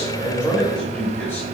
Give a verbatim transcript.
elektronik, also du gibst